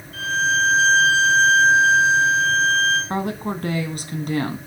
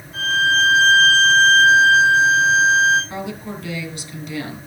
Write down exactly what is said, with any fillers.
Charlotte Corday was condemned.